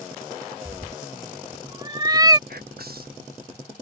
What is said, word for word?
X.